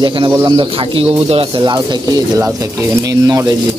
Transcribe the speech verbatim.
যেখানে বললাম তো খাকি কবুতর আছে, লাল খাকি, এই যে লাল খাকি মেন নর, এই যে